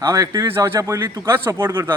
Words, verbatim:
हांव एक्टिविस्ट जावच्या पयलीं तुकाच सपोर्ट करता